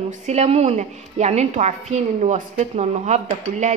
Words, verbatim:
نص ليمونه. يعني انتوا عارفين ان وصفتنا النهارده كلها